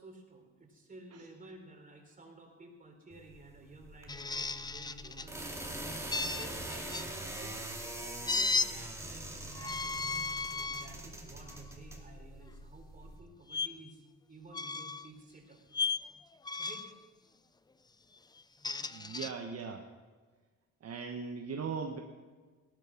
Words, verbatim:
so strong. It still labeled the like sound of people cheering and a young rider getting ready to that is what the day I realized how powerful kabaddi is even without big setup. Right? Yeah, yeah. And you know,